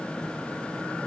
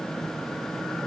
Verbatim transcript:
(no speech)